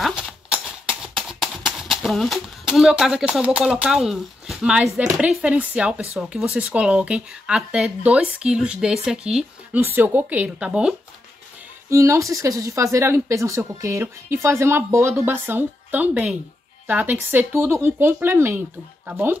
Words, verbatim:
tá? Pronto. No meu caso aqui eu só vou colocar um. Mas é preferencial, pessoal, que vocês coloquem até dois quilos desse aqui no seu coqueiro, tá bom? E não se esqueça de fazer a limpeza no seu coqueiro e fazer uma boa adubação também, tá? Tem que ser tudo um complemento, tá bom?